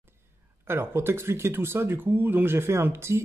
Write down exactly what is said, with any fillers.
Alors, pour t'expliquer tout ça, du coup, donc j'ai fait un petit